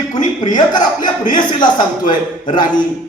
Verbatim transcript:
कुणी प्रियकर आपल्या प्रेयसीला सांगतोय, राणी